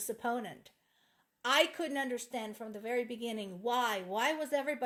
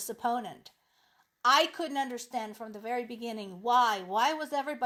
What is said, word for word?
opponent. I couldn't understand from the very beginning why. Why was everybody